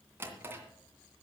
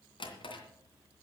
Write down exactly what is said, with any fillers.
(no speech)